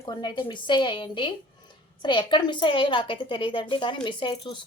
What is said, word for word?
కొన్ని అయితే మిస్ అయ్యాయండి. సరే ఎక్కడ మిస్ అయ్యాయో నాకైతే తెలియదండి, కానీ మిస్ అయ్యి చూసు